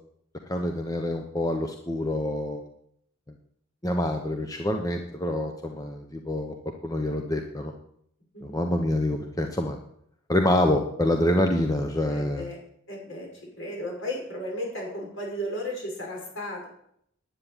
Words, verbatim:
cercando di tenere un po' all'oscuro, ehm, mia madre principalmente, però insomma tipo a qualcuno gliel'ho detta, no, dico: "Mamma mia", dico, perché insomma tremavo per l'adrenalina, Eh cioè beh, eh beh, ci credo. Ma poi probabilmente anche un po' di dolore ci sarà stato.